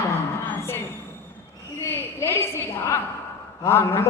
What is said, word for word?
சரி, இது லேடிஸ் வீடா? ஆ,